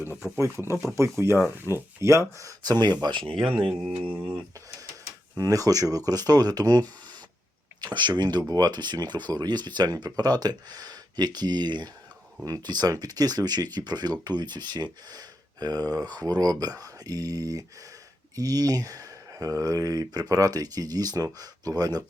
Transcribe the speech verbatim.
на пропойку. На пропойку я, ну, я, це моє бачення, я не, не хочу використовувати, тому що він буде вбивати всю мікрофлору. Є спеціальні препарати, які, ті самі підкислювачі, які профілактують всі е, хвороби. І, і, е, і препарати, які дійсно впливають на